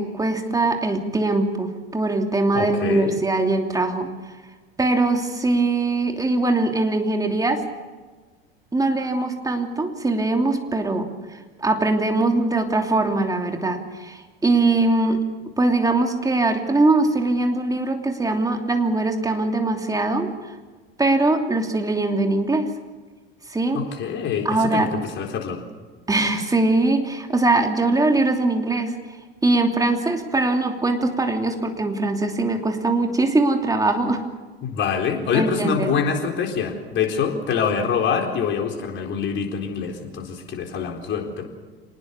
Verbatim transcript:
cuesta el tiempo por el tema de Ok, la universidad y el trabajo. Pero sí, y bueno, en, en ingenierías no leemos tanto, sí leemos, pero aprendemos de otra forma, la verdad. Y mm, pues digamos que ahorita mismo me estoy leyendo un libro que se llama Las mujeres que aman demasiado, pero lo estoy leyendo en inglés. ¿Sí? ok, eso tengo que Ahora, empezar a hacerlo. sí, o sea, yo leo libros en inglés y en francés, pero no cuentos para niños porque en francés sí me cuesta muchísimo trabajo Vale, oye, pero es una entender. buena estrategia. De hecho, te la voy a robar y voy a buscarme algún librito en inglés. Entonces, si quieres, hablamos luego.